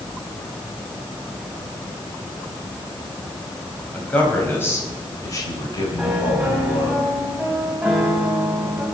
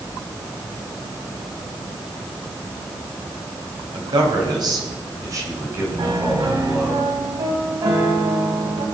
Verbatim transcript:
A governess, if she were given a hard blow,